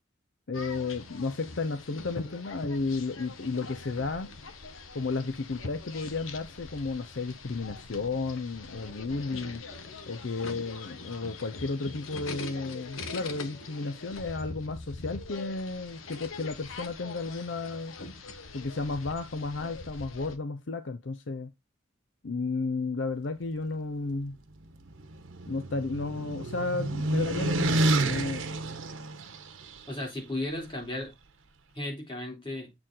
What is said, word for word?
eh, no afecta en absolutamente nada y, lo- y- y lo que se da, como las dificultades que podrían darse, como, no sé, discriminación o bullying o que o cualquier otro tipo de, claro, de discriminación es algo más social que, que porque la persona tenga alguna, porque sea más baja, más alta, o más gorda, más flaca. Entonces, mm, la verdad que yo no, no estaría, no, o sea, me daría lo mismo. No, O sea, si pudieras cambiar genéticamente